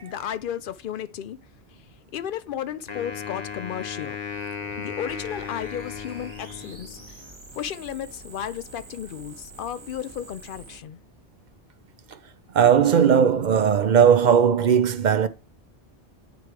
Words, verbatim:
the ideals of unity. Even if modern sports got commercial, the original idea was human excellence, pushing limits while respecting rules, a beautiful contradiction. I also love uh, love how Greeks balance